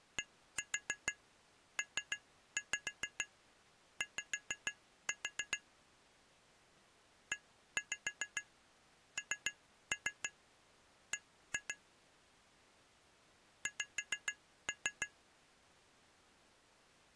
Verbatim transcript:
(no speech)